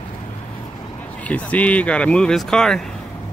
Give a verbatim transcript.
You see, gotta move his car.